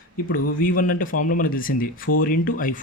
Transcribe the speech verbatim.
ఇప్పుడు V one అంటే formula మనకు తెలిసింది, ఫోర్ ఇంటూ ఐ